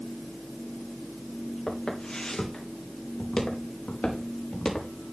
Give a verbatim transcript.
(no speech)